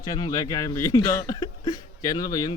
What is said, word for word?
channel ਲੈ ਕੇ ਆਏ ਬਈ ਦਾ ਚੈਨਲ ਬਈ